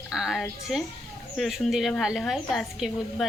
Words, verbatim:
আর হচ্ছে রসুন দিলে ভালো হয়। তো আজকে বুধবার